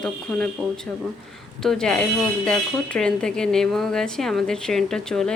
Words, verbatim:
ততক্ষণে পৌঁছাবো। তো যাই হোক, দেখো ট্রেন থেকে নেমেও গেছি, আমাদের ট্রেনটা চলে